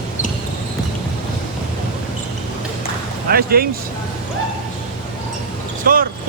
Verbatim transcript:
Nice, James. Score